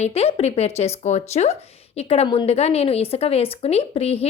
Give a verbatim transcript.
అయితే ప్రిపేర్ చేసుకోవచ్చు. ఇక్కడ ముందుగా నేను ఇసుక వేసుకుని ప్రీహీట్